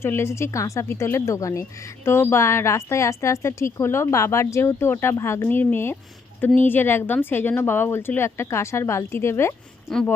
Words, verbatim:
চলে এসেছি কাঁসা পিতলের দোকানে। তো বা রাস্তায় আস্তে আস্তে ঠিক হলো বাবার যেহেতু ওটা ভাগ্নির মেয়ে তো নিজের একদম, সেই জন্য বাবা বলছিল একটা কাঁসার বালতি দেবে